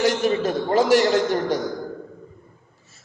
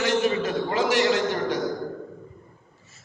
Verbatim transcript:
கிடைத்து விட்டது, குழந்தை கிடைத்து விட்டது.